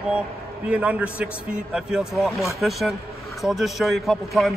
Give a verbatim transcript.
Being under six feet, I feel it's a lot more efficient. So I'll just show you a couple times